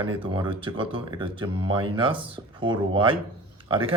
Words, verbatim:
এখানে তোমার হচ্ছে কত, এটা হচ্ছে মাইনাস ফোর ওয়াই, আর এখানে